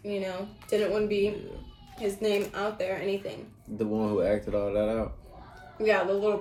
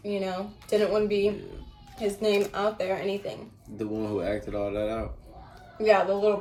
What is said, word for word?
you know, didn't want to be yeah. his name out there or anything. The one who acted all that out? Yeah, the little